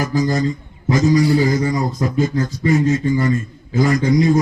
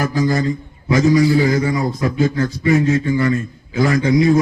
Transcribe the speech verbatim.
కానీ పది మందిలో ఏదైనా ఒక సబ్జెక్ట్ని ఎక్స్ప్లెయిన్ చేయటం కానీ ఇలాంటి అన్ని